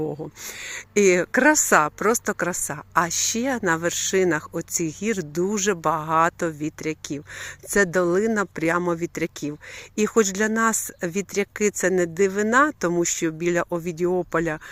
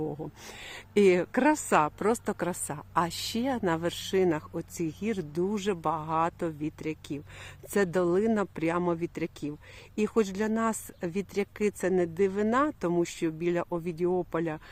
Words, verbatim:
Богу. І краса, просто краса. А ще на вершинах оцих гір дуже багато вітряків. Це долина прямо вітряків. І хоч для нас вітряки це не дивина, тому що біля Овідіополя